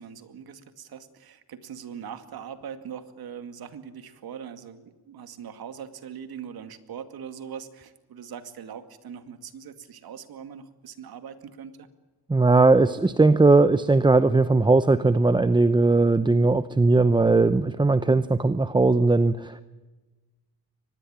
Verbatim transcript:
man so umgesetzt hast. Gibt es denn so nach der Arbeit noch, ähm, Sachen, die dich fordern? Also, hast du noch Haushalt zu erledigen oder 'n Sport oder sowas, wo du sagst, der laugt dich dann noch mal zusätzlich aus, woran man noch 'n bisschen arbeiten könnte? Na, ich ich denke ich denke halt auf jeden Fall im Haushalt könnte man einige Dinge optimieren, weil ich meine, man kennt's, man kommt nach Hause und dann